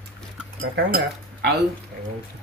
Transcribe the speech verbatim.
Nó cắn hả? Ừ.